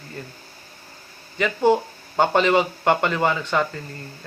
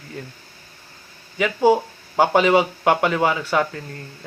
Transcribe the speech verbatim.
N. Yan po, papaliwag, papaliwanag sa atin ni